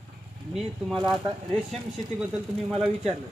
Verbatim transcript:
मी तुम्हाला आता रेशीम शेतीबद्दल तुम्ही मला विचारलं,